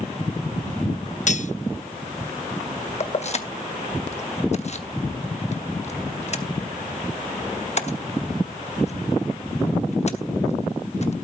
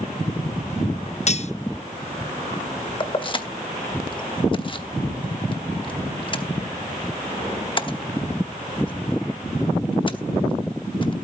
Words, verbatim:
(no speech)